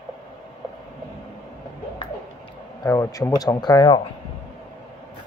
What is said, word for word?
来，我全部重开哈。